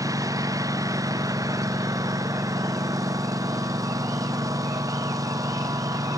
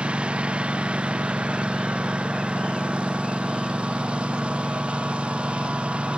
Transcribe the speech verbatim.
(no speech)